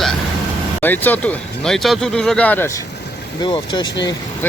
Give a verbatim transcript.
No i co tu? No i co tu dużo gadać? Było wcześniej.